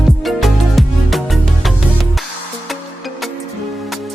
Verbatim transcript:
(no speech)